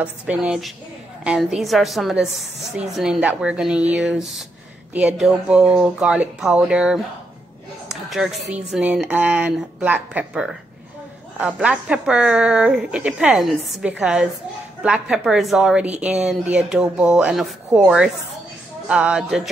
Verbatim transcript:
of spinach. And these are some of the seasoning that we're going to use. The adobo, garlic powder, jerk seasoning, and black pepper. Uh, black pepper, it depends, because black pepper is already in the adobo, and of course uh, the